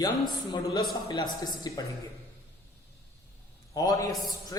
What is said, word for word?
Young's modulus of elasticity पढ़ेंगे और ये